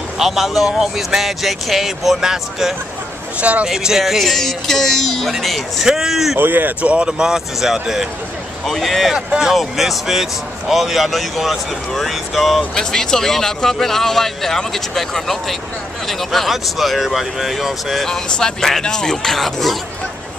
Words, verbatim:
All my little homies, man. J K, Boy Massacre. Shout out Baby to J K. J K. What it is. Hey. Oh yeah, to all the monsters out there. Oh yeah, yo, Misfits. All of y'all know you going out to the Marines, dog. Misfits, you told me you're not crumping. I don't like that. I'm gonna get you back crump. Don't think you think I'm playing. I just love everybody, man. You know what I'm saying? I'm gonna slap you down. Battlefield Cowboy.